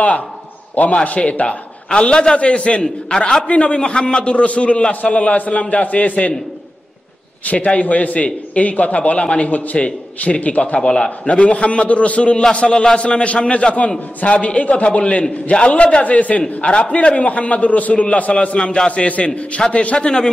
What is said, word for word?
ওয়া মা শি'তা, আল্লাহ যা চেয়েছেন আর আপনি নবী মুহাম্মদুর রাসূলুল্লাহ সাল্লাল্লাহু আলাইহি ওয়াসাল্লাম যা চেয়েছেন সেটাই হয়েছে। এই কথা বলা মানে হচ্ছে শিরকি কথা বলা। নবী মুহাম্মদুর রাসূলুল্লাহ সাল্লাল্লাহু আলাইহি ওয়াসাল্লামের সামনে যখন সাহাবী এই কথা বললেন যে আল্লাহ যা চেয়েছেন আর আপনি নবী মুহাম্মদুর রাসূলুল্লাহ সাল্লাল্লাহু আলাইহি ওয়াসাল্লাম যা চেয়েছেন, সাথে সাথে নবী